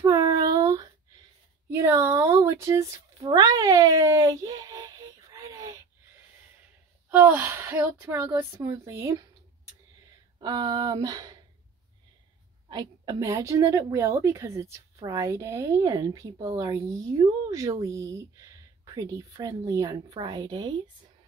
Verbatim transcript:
Pearl, you know, which is Friday. Yay, Friday. Oh, I hope tomorrow goes smoothly. Um, I imagine that it will because it's Friday and people are usually pretty friendly on Fridays.